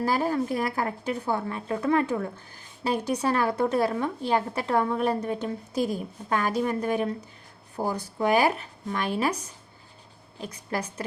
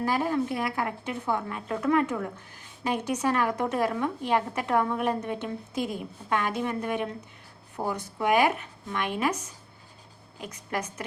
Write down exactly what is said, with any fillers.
എന്നാലേ നമുക്ക് ഇങ്ങനെ കറക്റ്റ് ഒരു ഫോർമാറ്റിലോട്ട് മാറ്റുള്ളൂ. നെഗറ്റീവ് സൈൻ അകത്തോട്ട് കയറുമ്പം ഈ അകത്തെ ടേമുകൾ എന്ത് പറ്റും? തിരിയും. അപ്പോൾ ആദ്യം എന്ത് വരും? Four square minus X plus three